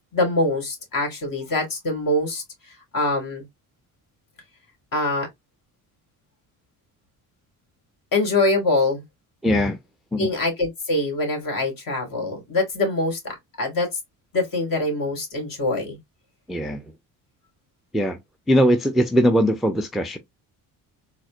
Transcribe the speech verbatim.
the most. Actually, that's the most um uh enjoyable Yeah. thing I could say whenever I travel. That's the most uh, that's the thing that I most enjoy. Yeah. Yeah. You know, it's it's been a wonderful discussion.